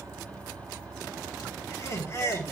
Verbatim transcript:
(no speech)